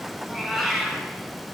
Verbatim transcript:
(no speech)